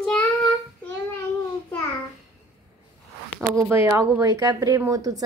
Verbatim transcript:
अगो बाई अगो बाई काय प्रेम हो तुझं.